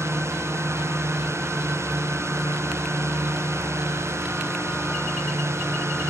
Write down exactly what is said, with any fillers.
(no speech)